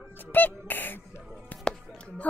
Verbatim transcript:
Pick.